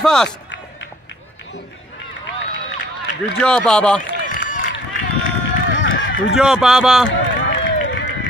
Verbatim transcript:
Fast. Good job, Baba. Good job, Baba.